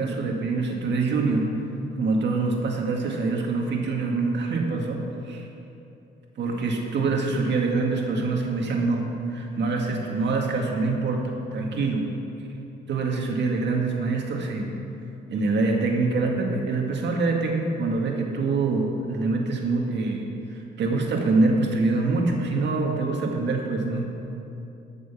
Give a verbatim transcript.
caso dependiendo si tú eres junior, como a todos nos pasa, gracias a Dios que no fui junior, nunca me pasó, porque tuve la asesoría de grandes personas que me decían, no, no hagas esto, no hagas caso, no importa, tranquilo. Tuve la asesoría de grandes maestros en, en el área técnica. El personal del área técnica, cuando ve que tú le metes muy, eh, te gusta aprender, pues te ayuda mucho. Si no te gusta aprender, pues no.